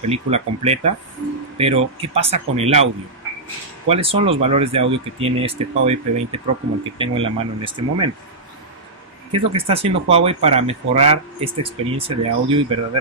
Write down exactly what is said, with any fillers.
película completa, pero ¿qué pasa con el audio? ¿Cuáles son los valores de audio que tiene este Huawei P veinte Pro como el que tengo en la mano en este momento? ¿Qué es lo que está haciendo Huawei para mejorar esta experiencia de audio y verdaderamente